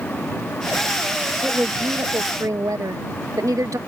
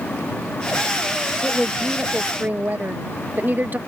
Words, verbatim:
It was beautiful spring weather, but neither